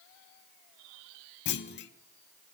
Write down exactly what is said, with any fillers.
(no speech)